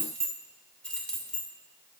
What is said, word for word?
(no speech)